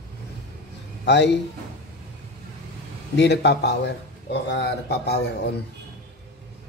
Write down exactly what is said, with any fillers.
ay hindi nagpa-power or uh, nagpa-power on.